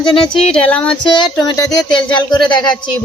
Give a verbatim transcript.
জেনেছি ঢেলা মাছে টমেটো দিয়ে তেল ঝাল করে দেখাচ্ছি।